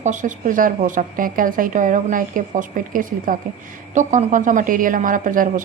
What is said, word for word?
Process preserve हो सकते हैं, कैल्साइट और एरागोनाइट के, फॉस्फेट के, सिलिका के। तो कौन कौन सा मटेरियल हमारा प्रिजर्व हो